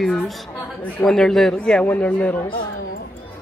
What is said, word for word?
use when they're little. Yeah, when they're little.